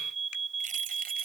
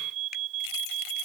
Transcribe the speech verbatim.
(no speech)